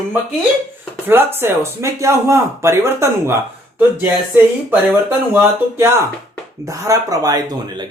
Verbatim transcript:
चुंबकीय फ्लक्स है उसमें क्या हुआ, परिवर्तन हुआ। तो जैसे ही परिवर्तन हुआ तो क्या, धारा प्रवाहित होने लगी।